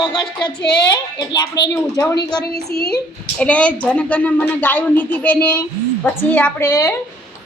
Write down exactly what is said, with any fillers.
August છે એટલે આપણે એની ઉજવણી કરવી છે. એટલે જનગણ મન ગાયું નીતિ બેને પછી આપણે